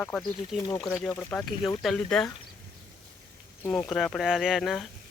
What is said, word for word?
પાકવા દીધી હતી મોગરા જો આપણે પાકી ગયા ઉતારી લીધા મોગરા આપણે આ રહ્યા એના